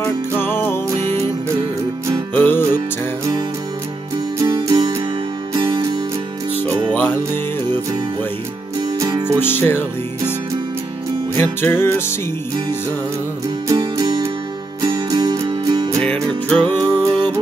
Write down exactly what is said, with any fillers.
are calling her uptown. So I live and wait for Shelley's winter season. When her trouble